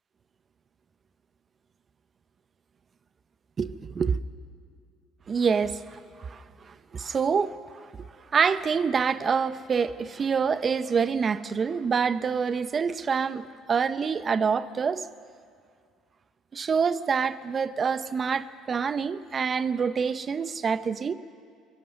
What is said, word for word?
Yes. So I think that a fe- fear is very natural, but the results from early adopters shows that with a smart planning and rotation strategy,